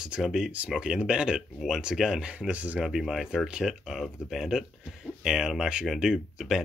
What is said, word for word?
So it's going to be Smokey and the Bandit once again. This is going to be my third kit of the Bandit, and I'm actually going to do the Bandit